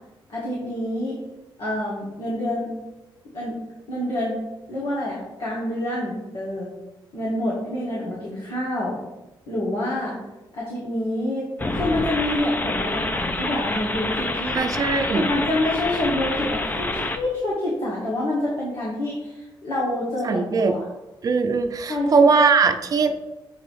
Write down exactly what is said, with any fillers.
อาทิตย์นี้เอ่อเงินเดือนเงินเงินเดือนเรียกว่าอะไรอ่ะกลางเดือนเออเงินหมดไม่มีเงินออกมากินข้าวหรือว่าอาทิตย์นี้คือมันจะมีเหตุผลที่แบบมันดูคิดที่ใช่มันจะไม่ใช่เชิงธุรกิจที่ธุรกิจจ๋าแต่ว่ามันจะเป็นการที่เราเจอสังเกตอืมเพราะว่าที่